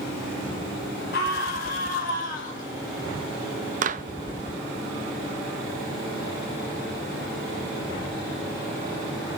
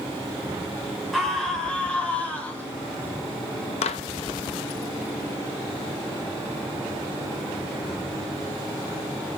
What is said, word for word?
(no speech)